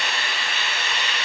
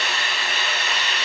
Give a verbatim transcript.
(no speech)